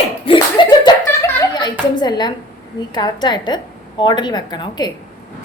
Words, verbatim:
ഈ ഐറ്റംസ് എല്ലാം നീ കറക്റ്റായിട്ട് ഓർഡറിൽ വെക്കണം. ഓക്കെ.